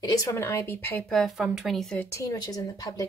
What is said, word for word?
It is from an I B paper from twenty thirteen, which is in the public